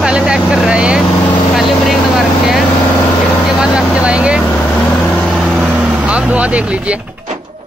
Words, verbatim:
पहले सेट कर रहे हैं, पहले ब्रेक दबा रखे हैं, फिर उसके बाद रख चलाएंगे। आप धुआं देख लीजिए।